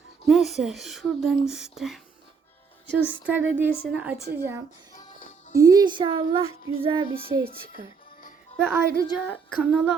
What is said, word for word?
Neyse şuradan işte şu star hediyesini açacağım. İnşallah güzel bir şey çıkar. Ve ayrıca kanala